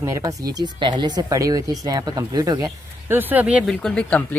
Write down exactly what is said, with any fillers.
मेरे पास ये चीज़ पहले से पड़ी हुई थी इसलिए यहाँ पर कंप्लीट हो गया। तो दोस्तों अभी ये बिल्कुल भी कंप्लीट